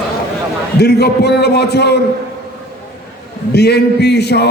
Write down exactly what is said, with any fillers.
দীর্ঘ পনেরো বছর বিএনপি সহ